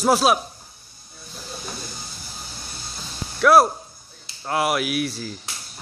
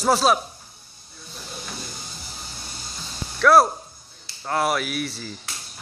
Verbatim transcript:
Muscle up. Go. Oh, easy.